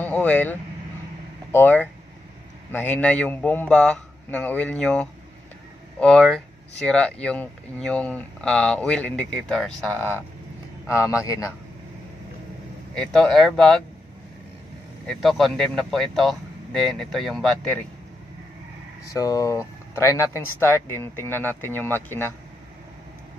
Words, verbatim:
oil or mahina yung bomba ng oil nyo or sira yung inyong uh, oil indicator sa uh, makina. Ito airbag, ito condemn na po ito. Then ito yung battery. So try natin start, din tingnan natin yung makina.